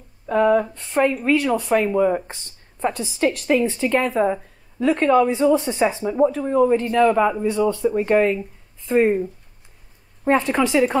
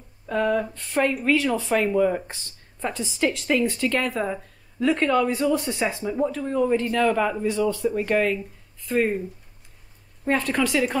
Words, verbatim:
uh, frame, regional frameworks, in fact to stitch things together, look at our resource assessment. What do we already know about the resource that we're going through? We have to consider